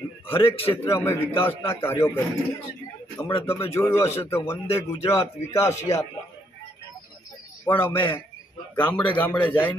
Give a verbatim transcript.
હરેક ક્ષેત્રે અમે વિકાસના કાર્યો કરી રહ્યા છીએ. હમણાં તમે જોયું હશે તો વંદે ગુજરાત વિકાસ યાત્રા પણ અમે ગામડે ગામડે જઈને